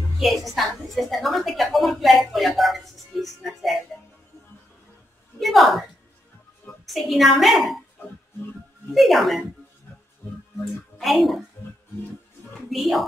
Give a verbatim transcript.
Και ζεσθενόμαστε και ακόμα πιο εύκολα τώρα με τις ασκήσεις, να ξέρετε. Λοιπόν, ξεκινάμε. Φύγαμε. Ένα, δύο.